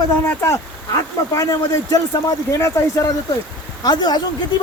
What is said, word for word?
संविधानाचा आत्मपाण्यामध्ये जलसमाधी घेण्याचा इशारा देतोय. अजून अजून किती